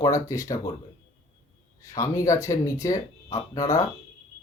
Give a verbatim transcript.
করার চেষ্টা করবেন। স্বামী গাছের নিচে আপনারা